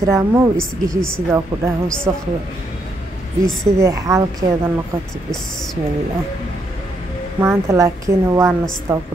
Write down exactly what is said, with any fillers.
ترامو إسقيه سيدا كلها الصخر يسيدا حال كذا نقطة بسم الله ما أنت لكن وانا استوى